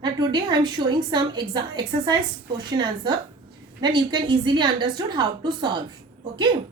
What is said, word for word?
Now today I am showing some exercise question answer. Then you can easily understand how to solve. Okay.